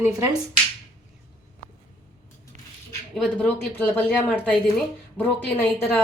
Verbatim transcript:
ಬನ್ನಿ ಫ್ರೆಂಡ್ಸ್, ಇವತ್ತು ಬ್ರೋಕ್ಲಿ ಪಲ್ಯ ಮಾಡ್ತಾ ಇದ್ದೀನಿ. ಬ್ರೋಕ್ಲಿನ ಈ ಥರ